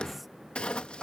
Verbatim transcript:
(no speech)